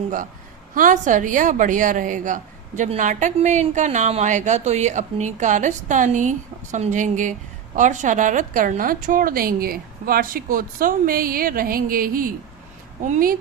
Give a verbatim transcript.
दूंगा। हाँ सर, यह बढ़िया रहेगा। जब नाटक में इनका नाम आएगा तो ये अपनी कारस्तानी समझेंगे और शरारत करना छोड़ देंगे। वार्षिकोत्सव में ये रहेंगे ही। उम्मीद